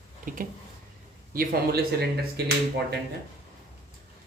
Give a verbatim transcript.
ठीक है, ये फॉर्मूले सिलेंडर्स के लिए इम्पॉर्टेंट है।